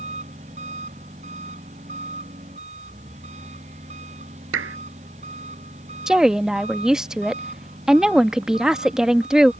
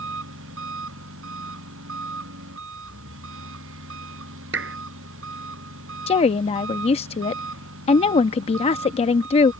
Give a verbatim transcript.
Jerry and I were used to it, and no one could beat us at getting through.